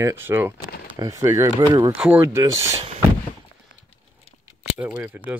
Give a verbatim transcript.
So I figure I better record this. That way if it doesn't